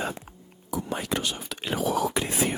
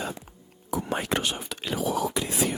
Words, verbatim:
con Microsoft el juego creció